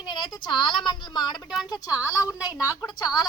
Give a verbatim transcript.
నేనైతే చాలా మంటలు మా ఆడబిడ్డ వంటలు చాలా ఉన్నాయి, నాకు కూడా చాలా